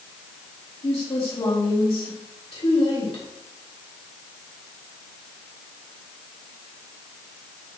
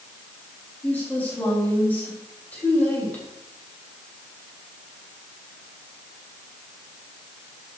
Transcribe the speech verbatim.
Useless longings, too late.